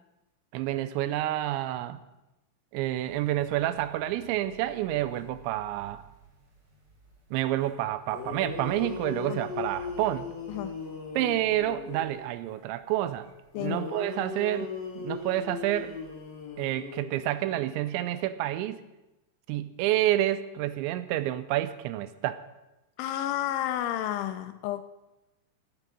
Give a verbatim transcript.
En Venezuela, eh, en Venezuela saco la licencia y me devuelvo pa, me devuelvo pa, pa, pa, Me- pa México y luego se va para Japón. Ajá. Pero, dale, hay otra cosa. No Dime. puedes hacer, no puedes hacer eh, que te saquen la licencia en ese país si eres residente de un país que no está. Ah, ok.